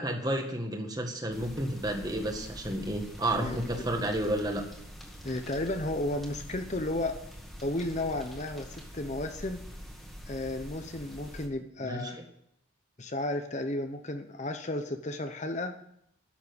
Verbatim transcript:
الفايكنج المسلسل ممكن تبقى قد ايه بس عشان ايه اعرف ممكن اتفرج عليه ولا لا؟ إيه تقريبا هو هو مشكلته اللي هو طويل نوعا ما، هو ست مواسم. آه، الموسم ممكن يبقى ماشي. مش عارف، تقريبا ممكن عشرة لستاشر حلقة.